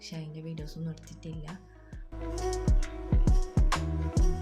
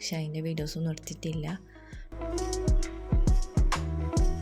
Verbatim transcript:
പക്ഷെ അതിൻ്റെ വീഡിയോസൊന്നും എടുത്തിട്ടില്ല.